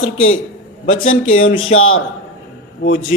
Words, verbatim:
के वचन के अनुसार वो जी